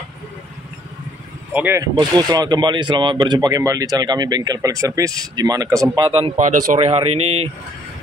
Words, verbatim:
Oke, bosku, selamat kembali, selamat berjumpa kembali di channel kami Bengkel Pelek Servis. Di mana kesempatan pada sore hari ini